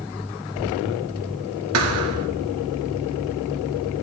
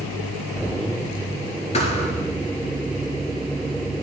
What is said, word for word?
(no speech)